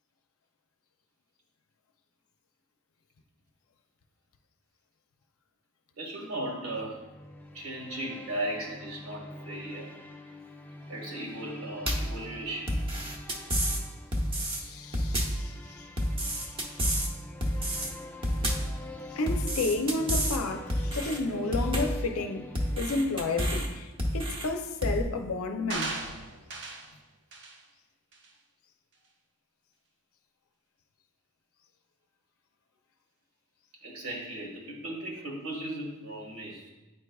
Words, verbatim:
They should not. Uh, changing direction is not failure. It's evol- uh, evolution. And staying on the path that is no longer fitting isn't loyalty, it's a self abandonment. Exactly. The people think purpose is a promise.